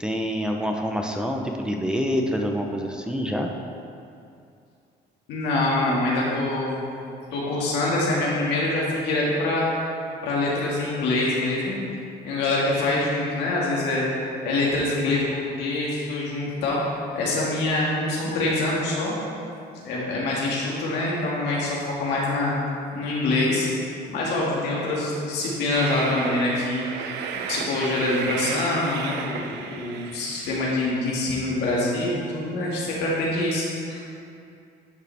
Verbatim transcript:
Tem alguma formação, tipo de letras, alguma coisa assim já? Não, não, ainda tô, tô cursando, essa é a minha primeira, eu já fui direto para para letras em inglês mesmo. Tem uma galera que faz junto, né? Às vezes é, é letras em inglês e português, os dois juntos e tal. Essa minha, como são três anos só, é, é mais enxuto, né? Então a gente só foca mais na, no inglês. Mas óbvio, tem outras disciplinas lá também, né? Que psicologia da educação, o, o sistema de, de ensino do Brasil, tudo, né? A gente sempre aprende isso.